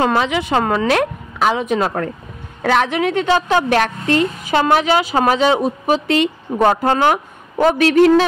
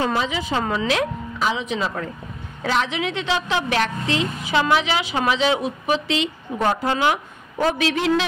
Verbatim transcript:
সমাজ সম্বন্ধে আলোচনা করে। রাজনীতি তত্ত্ব ব্যক্তি, সমাজ, সমাজের উৎপত্তি, গঠন ও বিভিন্ন